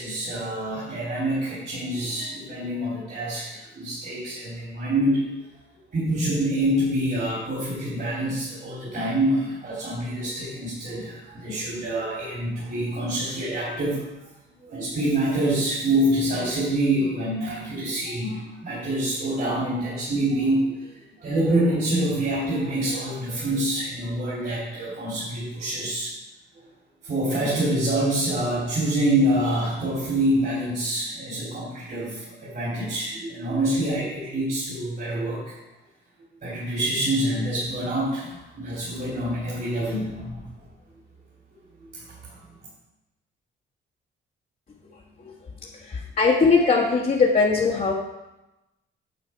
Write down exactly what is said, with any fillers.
is uh, dynamic. It changes depending on the task, the stakes, and the environment. People shouldn't aim to be uh, perfectly balanced all the time. That's unrealistic. Instead, they should uh, aim to be constantly adaptive. When speed matters, move decisively. When accuracy matters, slow down intentionally. Being deliberate instead of reactive makes all the difference in a world that uh, constantly pushes for faster results. Uh, choosing uh, thoughtfully balance is a competitive advantage, and honestly, I, it leads to better work, better decisions, and less burnout. That's a win on every level. I think it completely depends on how